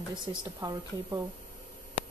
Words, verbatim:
This is the power cable.